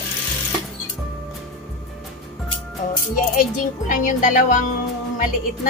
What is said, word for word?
Oh, i-edging ko lang yung dalawang maliit na